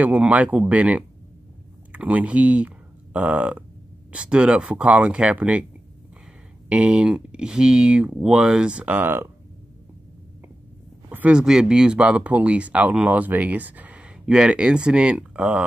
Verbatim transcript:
with Michael Bennett when he uh, stood up for Colin Kaepernick, and he was uh, physically abused by the police out in Las Vegas. You had an incident uh,